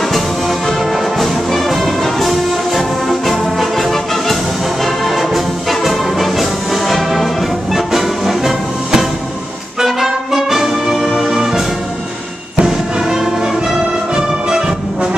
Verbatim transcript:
(no speech)